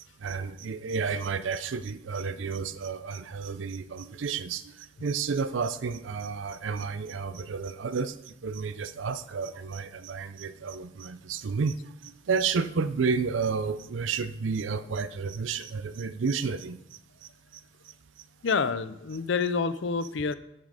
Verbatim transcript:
and A I might actually uh, reduce uh, unhealthy competitions. Instead of asking, uh, "Am I uh, better than others?" people may just ask, uh, "Am I aligned with uh, what matters to me?" That should put bring uh, should be uh, quite revolution- revolutionary. Yeah, there is also a fear